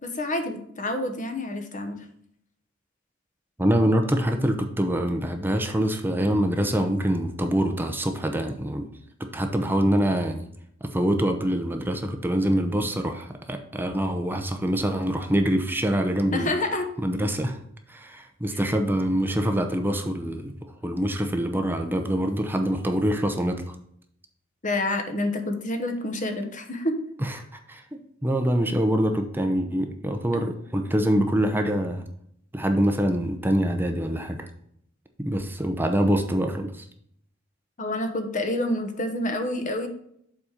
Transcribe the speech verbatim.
بس عادي بالتعود يعني عرفت اعملها. انا من اكتر الحاجات اللي كنت ب- ما بحبهاش خالص في ايام المدرسه ممكن الطابور بتاع الصبح ده يعني. كنت حتى بحاول ان انا يعني افوته قبل المدرسه. كنت بنزل من الباص اروح انا وواحد صاحبي مثلا نروح نجري في الشارع اللي جنب المدرسه، نستخبى من المشرفه بتاعه الباص وال- والمشرف اللي بره على الباب ده برضه لحد ما الطابور يخلص ونطلع. ده, ع- ده انت كنت شكلك مشاغب. لا والله مش قوي برضه، كنت يعني يعتبر ملتزم بكل حاجه لحد مثلا تانية اعدادي ولا حاجه، بس وبعدها بوظت بقى خالص. هو انا كنت تقريبا ملتزمة قوي قوي